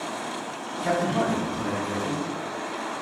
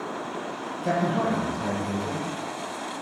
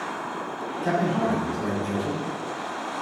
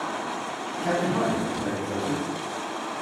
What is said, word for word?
Siapa yang